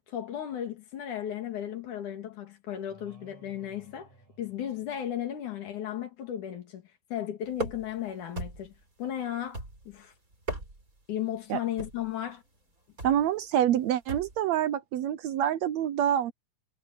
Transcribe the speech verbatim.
Topla onları gitsinler evlerine verelim paralarını da taksi paraları otobüs biletleri neyse. Biz biz bize eğlenelim yani. Eğlenmek budur benim için. Sevdiklerim yakınlarımla eğlenmektir. Bu ne ya? Uf, yirmi otuz Ya, tane insan var. tamam ama sevdiklerimiz de var. Bak bizim kızlar da burada.